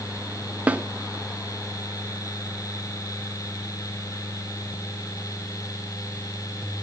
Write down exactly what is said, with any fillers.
(no speech)